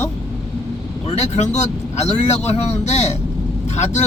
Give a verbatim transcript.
원래 그런 거 안 올리려고 하셨는데 다들